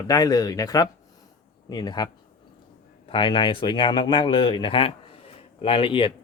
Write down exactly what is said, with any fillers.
ได้เลยนะครับนี่นะครับภายในสวยงามมากๆเลยนะฮะรายละเอียด